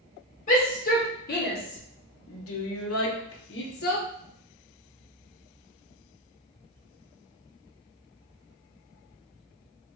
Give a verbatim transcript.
Mister Penis, do you like pizza?